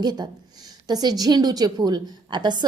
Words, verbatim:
घेतात. तसे झेंडूचे फूल, आता